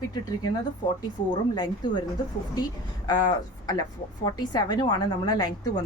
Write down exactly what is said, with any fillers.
ഇട്ടിട്ടിരിക്കുന്നത് forty ഫോറും length വരുന്നത് fifty അല്ല ഫോർട്ടി സെവനും ആണ് നമ്മളെ ലെങ്ത്ത് വന്നത്.